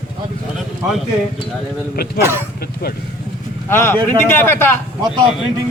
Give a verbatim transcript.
అంతే మొత్తం ప్రింటింగ్